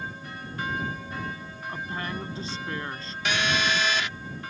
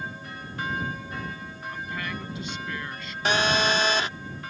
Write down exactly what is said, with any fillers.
A pang of despair.